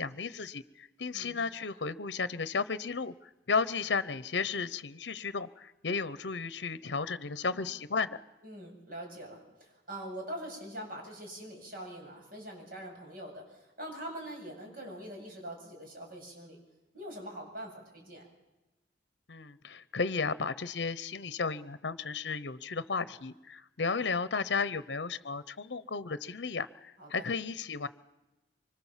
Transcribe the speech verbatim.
奖励自己，定期呢去回顾一下这个消费记录，标记一下哪些是情绪驱动，也有助于去调整这个消费习惯的。嗯，了解了。啊，我倒是挺想把这些心理效应啊分享给家人朋友的，让他们呢也能更容易的意识到自己的消费心理。你有什么好的办法推荐？嗯，可以啊，把这些心理效应啊当成是有趣的话题，聊一聊大家有没有什么冲动购物的经历啊，好的。还可以一起玩。